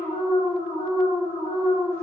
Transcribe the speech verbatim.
(no speech)